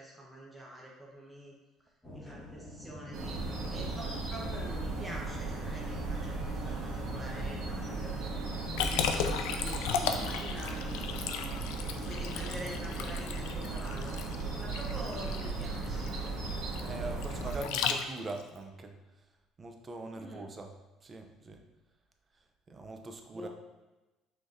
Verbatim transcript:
riesco a mangiare, proprio mi, mi fa impressione, mi, e proprio, proprio non mi piace, non è che faccio questa particolaretta, quindi mangiare naturalmente cavallo, ma proprio non mi piace. Eh, forse una carne un po' dura anche, molto nervosa, mm. sì, sì, molto scura.